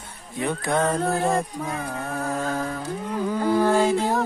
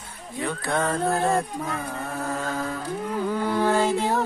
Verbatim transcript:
यो कालो रातमा